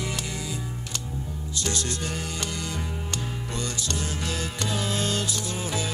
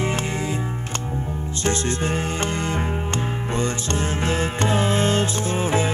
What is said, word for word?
Sissy babe, what's in the cards for us?